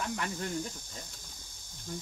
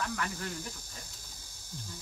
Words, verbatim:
tắm bánh hơn cái thực thể.